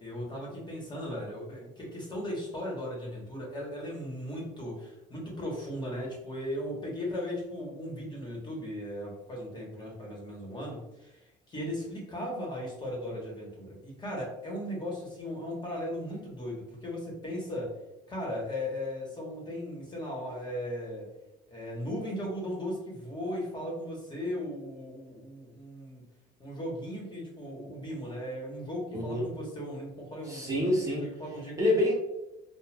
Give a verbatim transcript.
Eu tava aqui pensando, velho, eu- que questão da história da Hora de Aventura, ela, ela é muito, muito profunda, né? Tipo, eu peguei pra ver, tipo, um vídeo no YouTube, é, faz um tempo, né? Faz mais ou menos um ano, que ele explicava a história da Hora de Aventura. E, cara, é um negócio, assim, um, é um paralelo muito doido, porque você pensa, cara, é, é, são, tem, sei lá, é, é, nuvem de algodão doce que voa e fala com você, o, o- um, um joguinho que, tipo, o Bimo, né? Um jogo que fala com Uhum. você, um console, um Sim, console sim. que fala contigo. Ele é bem.